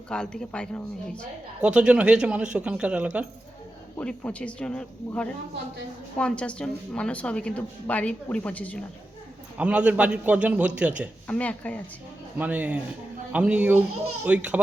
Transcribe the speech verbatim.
কাল থেকে পায়খানা বমি হয়েছে। কতজন হয়েছে মানুষ ওখানকার এলাকার? কুড়ি পঁচিশ জনের ঘরে পঞ্চাশ জন মানুষ হবে, কিন্তু বাড়ি কুড়ি পঁচিশ জনের। আপনাদের বাড়ির কজন ভর্তি আছে? আমি একাই আছি। মানে আপনি ওই খাবার